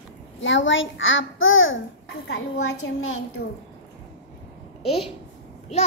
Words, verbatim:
Lawan apa ke kat luar cermin tu? Eh,